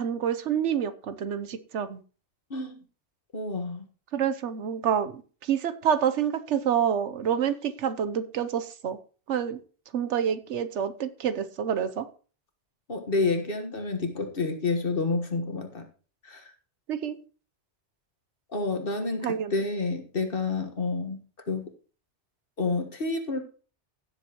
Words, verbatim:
단골 손님이었거든, 음식점. 우와. 그래서 뭔가 비슷하다 생각해서 로맨틱하다 느껴졌어. 좀 더 얘기해줘. 어떻게 됐어, 그래서? 어, 내 얘기한다면 네 것도 얘기해줘. 너무 궁금하다. 어, 나는 당연. 그때 내가 어, 그 어, 테이블